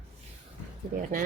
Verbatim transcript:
เดี๋ยวนะ